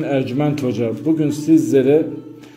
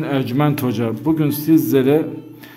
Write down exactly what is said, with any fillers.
Ercüment Hoca, bugün sizlere